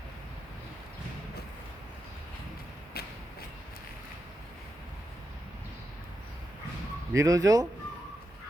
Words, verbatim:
밀어줘?